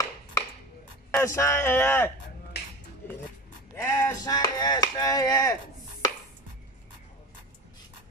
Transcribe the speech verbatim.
Shine, yeah. Yeah, shine, yeah, shine, yeah.